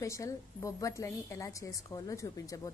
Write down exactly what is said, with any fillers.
Special బొబ్బట్లని ఎలా చేసుకోవాలో చూపించబోతున్నాను.